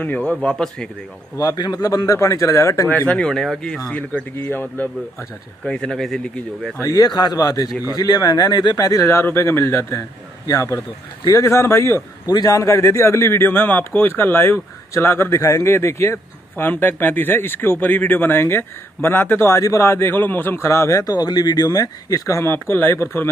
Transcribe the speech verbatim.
नहीं होगा, वापस फेंक देगा वो। वापस मतलब अंदर पानी चला जाएगा टंकी में। ऐसा नहीं होने कि सील कट गई या मतलब अच्छा अच्छा कहीं से ना कहीं से लीकेज हो गया। ये खास बात है, इसीलिए महंगा है, नहीं तो पैंतीस हजार रुपए के मिल जाते हैं यहाँ पर। तो ठीक है किसान भाइयों, पूरी जानकारी दे दी। अगली वीडियो में हम आपको इसका लाइव चलाकर दिखाएंगे। ये देखिए फार्मटेक पैंतीस है, इसके ऊपर ही वीडियो बनाएंगे। बनाते तो आज ही, पर आज देख लो मौसम खराब है, तो अगली वीडियो में इसका हम आपको लाइव परफॉर्मेंस